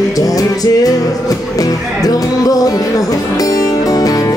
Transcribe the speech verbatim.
Daddy, tears don't bother now.